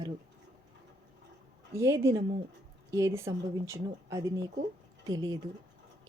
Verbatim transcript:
ఏ దినము ఏది సంభవించునో అది నీకు తెలియదు.